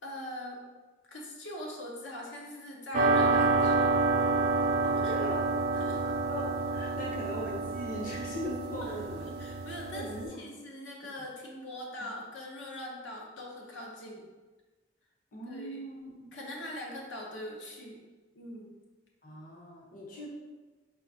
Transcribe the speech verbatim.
呃，可是据我所知，好像是在热兰岛。那可能我记忆出现错误。没有，但是其实那个停泊岛跟热浪岛都很靠近，对，可能他两个岛都有去。嗯，哦，你去